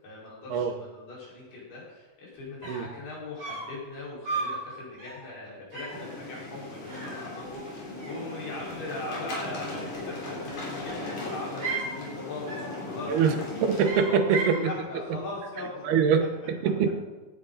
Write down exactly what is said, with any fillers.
آآ ما نقدرش آه. ما نقدرش ننكر ده، الفيلم إمم. ضحّكنا وحبّبنا وخلّينا في الآخر نجحنا في رحلة نجاح مُغري مُغري عمل عمل عمل عمل خلاص يالّا. أيوه.